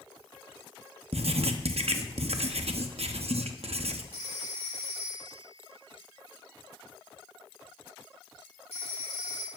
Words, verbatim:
(no speech)